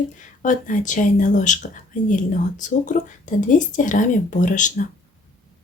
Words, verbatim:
одна чайна ложка ванільного цукру та двісті грамів борошна.